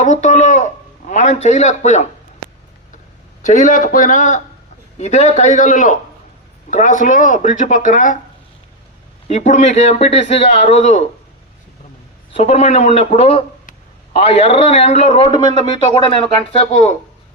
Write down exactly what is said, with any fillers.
ప్రభుత్వంలో మనం చేయలేకపోయాం చేయలేకపోయినా ఇదే కైగల్లులో క్రాస్లో బ్రిడ్జ్ పక్కన ఇప్పుడు మీకు ఎంపీటీసీగా ఆ రోజు సుబ్రహ్మణ్యం ఉన్నప్పుడు ఆ ఎర్రని ఎండలో రోడ్డు మీద మీతో కూడా నేను గంటసేపు